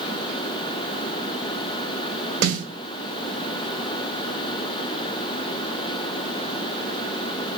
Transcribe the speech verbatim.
(no speech)